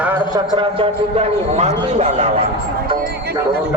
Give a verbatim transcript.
चार चक्राच्या ठिकाणी मांडीला लावा.